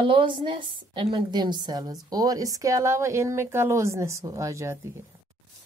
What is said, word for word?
कलोजनेस among them sales और इसके अलावा इनमें कलोजनेस आ जाती है।